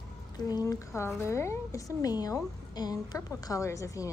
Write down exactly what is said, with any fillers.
Green color is a male and purple color is a female.